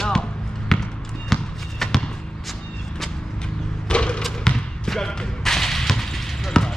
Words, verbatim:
Now. You got it.